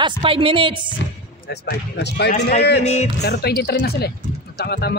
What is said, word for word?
Last five minutes. Last five minutes. Last five minutes. Last five minutes. Pero twenty-three na sila eh. Magkakatama.